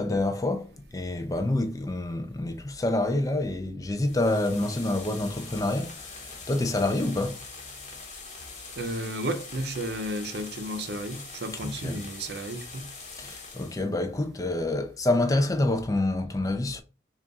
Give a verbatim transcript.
la dernière fois. Et bah, nous, on, on est tous salariés là, et j'hésite à me lancer dans la voie d'entrepreneuriat. Toi, t'es salarié ou pas? Euh, ouais, là, je, je suis actuellement salarié. Je suis apprenti, Ok. mais salarié, du coup. Ok, bah écoute, euh, ça m'intéresserait d'avoir ton, ton avis sur